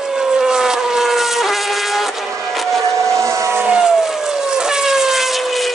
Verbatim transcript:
(no speech)